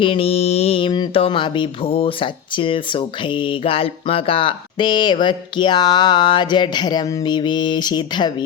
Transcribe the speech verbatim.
ിണീം ത്വമഭിഭൂ സച്ചിൽ സുഖൈകാത്മക ദേവക്യാ ജഠരം വിവേശിത